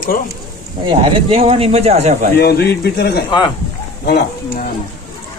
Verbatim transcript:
કરો યાર દેવાની મજા છે ભાઈ. હા. ભલા. ના ના.